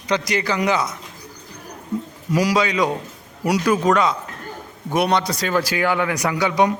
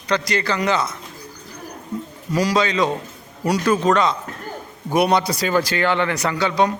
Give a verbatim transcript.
ప్రత్యేకంగా ముంబైలో ఉంటూ కూడా గోమాత సేవ చేయాలనే సంకల్పం